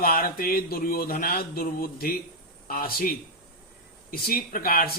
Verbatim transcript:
भारते दुर्योधना दुर्बुद्धि आसीत्। इसी प्रकार से